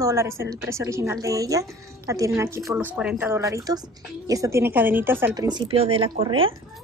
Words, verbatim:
dólares era el precio original de ella. La tienen aquí por los cuarenta dolaritos. Y esta tiene cadenitas al principio de la correa.